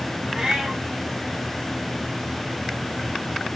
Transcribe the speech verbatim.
(no speech)